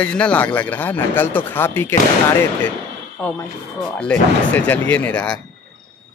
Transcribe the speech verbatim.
Original आग लग रहा है ना, कल तो खा पी के टकारे थे। ओह माय गॉड, ले इससे जलिए नहीं रहा है।